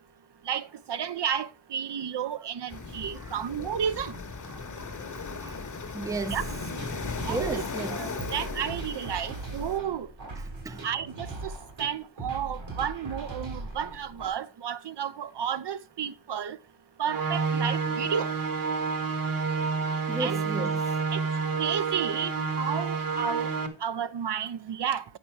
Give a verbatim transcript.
Like suddenly I feel low energy from no reason. Yeah, Yes. and Yes, yes. then I realized, oh, I just spent uh, one more uh, one hours watching our others people perfect life video, and Yes, yes. it's crazy how our our mind react.